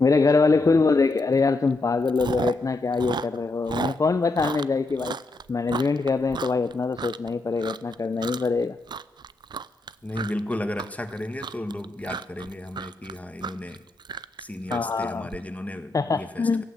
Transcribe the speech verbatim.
मेरे घर वाले खुद बोल रहे कि अरे यार तुम पागल हो गए, इतना क्या ये कर रहे हो। मैं कौन बताने जाए कि भाई मैनेजमेंट कर रहे हैं तो भाई इतना तो सोचना ही पड़ेगा, इतना करना ही पड़ेगा। नहीं बिल्कुल, अगर अच्छा करेंगे तो लोग याद करेंगे हमें कि हाँ इन्होंने सीनियर्स थे हमारे जिन्होंने ये फेस्ट